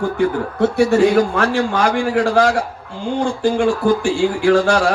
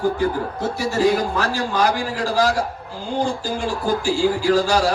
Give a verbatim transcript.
ಕೂತಿದ್ರು ಕೂತಿದ್ರು ಈಗ ಮಾನ್ಯ ಮಾವಿನ ಗಿಡದಾಗ ಮೂರು ತಿಂಗಳು ಕೂತಿ ಈಗ ಇಳದಾರ